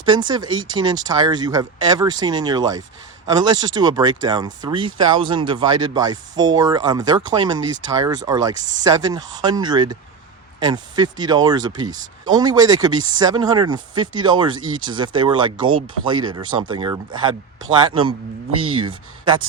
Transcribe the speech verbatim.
expensive eighteen inch tires you have ever seen in your life. I mean, let's just do a breakdown. three thousand divided by four. Um, they're claiming these tires are like seven hundred fifty dollars a piece. The only way they could be seven hundred fifty dollars each is if they were like gold plated or something, or had platinum weave. That's